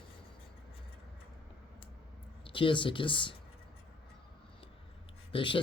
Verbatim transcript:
ikiye sekiz. beşe